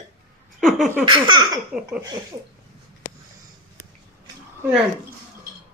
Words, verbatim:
Yan.